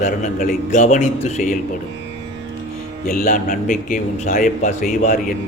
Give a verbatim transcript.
தருணங்களை கவனித்து செயல்படும். எல்லாம் நன்மைக்கே உன் சாயப்பா செய்வார் என்